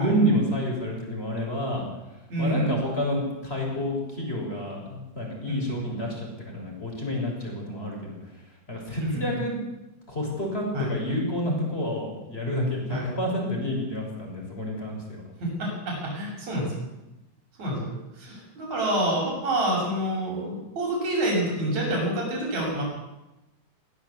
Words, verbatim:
軍にも左右される時もあれば、うん、まあ、なんか他の対抗企業がなんかいい商品出しちゃったからなんか落ち目になっちゃうこともあるけど、なんか節約コストカットが有効なところをやるだけ ひゃくパーセント 利益出ますからね、そこに関しては。そうなんですよ。そうなんですよ。だから、まあ、その、高度経済の時にじゃんじゃん儲かってる時は、まあ、